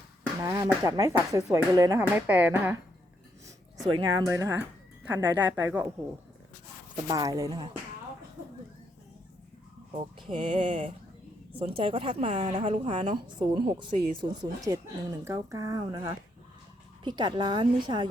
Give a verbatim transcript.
มามาจัดไม้สักสวยๆกันเลยนะคะไม้แปรนะคะสวยงามเลยนะคะท่านใดได้ไปก็โอ้โหสบายเลยนะคะโอเคสนใจก็ทักมานะคะลูกค้าเนาะศูนย์ หก สี่ ศูนย์ ศูนย์ เจ็ด หนึ่ง หนึ่ง เก้า เก้านะคะพิกัดร้านนิชา